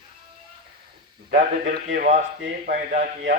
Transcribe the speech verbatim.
दर्द दिल के वास्ते पैदा किया